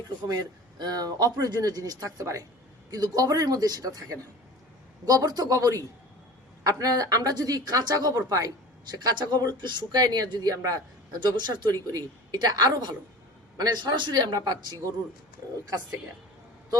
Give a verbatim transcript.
রকমের অপ্রয়োজনীয় জিনিস থাকতে পারে, কিন্তু গোবরের মধ্যে সেটা থাকে না। গোবর তো গোবরই। আপনার আমরা যদি কাঁচা গোবর পাই, সে কাঁচা গোবরকে শুকায় নিয়ে যদি আমরা জৈব সার তৈরি করি, এটা আরো ভালো, মানে সরাসরি আমরা পাচ্ছি গরুর কাছ থেকে। তো